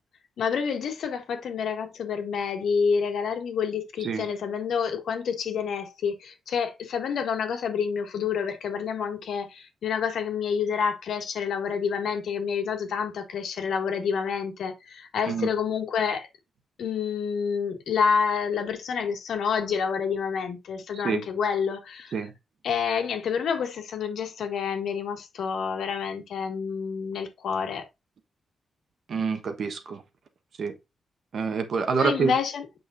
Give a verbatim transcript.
Ma proprio il gesto che ha fatto il mio ragazzo per me, di regalarmi Sì. quell'iscrizione sapendo quanto ci tenessi, cioè sapendo che è una cosa per il mio futuro, perché parliamo anche di una cosa che mi aiuterà a crescere lavorativamente, che mi ha aiutato tanto a crescere lavorativamente, a essere Mh-mh. comunque, mhmm, la la persona che sono oggi lavorativamente, è stato Sì, anche quello. sì. E niente, per me questo è stato un gesto che mi è rimasto veramente, mhmm, nel cuore. Mh, capisco. Sì. Ehm, e poi Tu allora che invece?